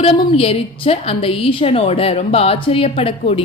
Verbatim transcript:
புறமும் எரிச்ச அந்த ஈசனோட ரொம்ப ஆச்சரியப்படக்கூடிய